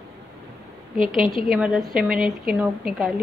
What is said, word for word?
ये कैंची की मदद से मैंने इसकी नोक निकाली।